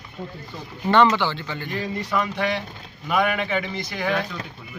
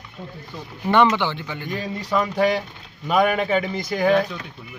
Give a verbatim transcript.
नाम बताओ जी पहले। ये निशांत है, नारायण एकेडमी से है।